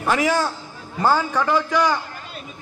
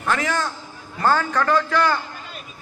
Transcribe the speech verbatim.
आणि या मान खटावच्या